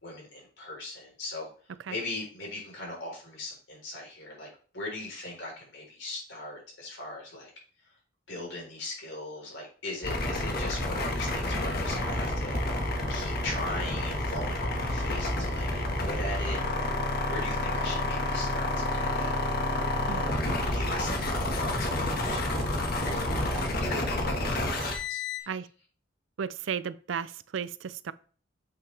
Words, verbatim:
women in person. So Okay. maybe maybe you can kind of offer me some insight here. Like, where do you think I can maybe start as far as like building these skills? Like, is it is it just one of those things where I'm just gonna have to keep trying and falling on my face until I get good at it, or where do you think I should maybe start to kind of give myself confidence and build that confidence? I would say the best place to start